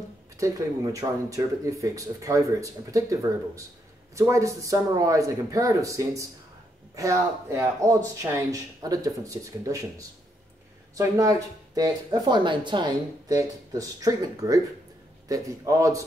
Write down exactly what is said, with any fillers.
particularly when we're trying to interpret the effects of covariates and predictive variables. It's a way just to summarise in a comparative sense how our odds change under different sets of conditions. So note that if I maintain that this treatment group, that the odds